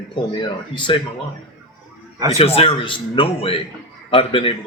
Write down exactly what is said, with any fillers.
Pull me out. He saved my life. That's because why. There is no way I'd have been able to